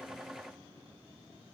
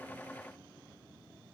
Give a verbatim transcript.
(no speech)